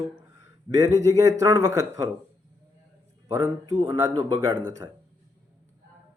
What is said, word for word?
બેની જગ્યાએ ત્રણ વખત ફરો, પરંતુ અનાજનો બગાડ ન થાય.